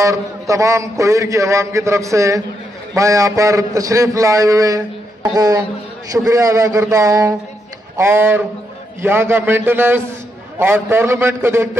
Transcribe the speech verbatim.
और तमाम कोहिर की अवाम की तरफ से मैं यहाँ पर तशरीफ लाए हुए को शुक्रिया अदा करता हूँ और यहाँ का मेंटेनेंस और टूर्नामेंट को देखते